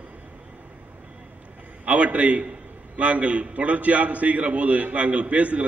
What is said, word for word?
அவற்றை நாங்கள் தொடர்ச்சியாக செய்கிற போது நாங்கள் பேசுகிற